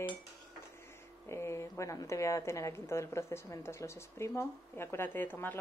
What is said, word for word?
Eh, bueno, no te voy a tener aquí en todo el proceso mientras los exprimo. Y acuérdate de tomarlo